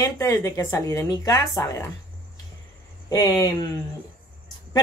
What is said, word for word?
Desde que salí de mi casa, ¿verdad? Eh,